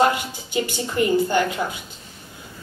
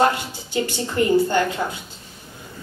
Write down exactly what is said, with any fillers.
Svart Gypsy Queen, það er klárt.